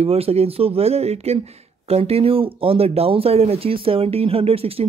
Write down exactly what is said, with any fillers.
reverse again. So whether it can continue on the downside and achieve seventeen hundred, sixteen